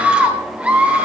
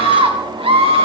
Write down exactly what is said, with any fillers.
(no speech)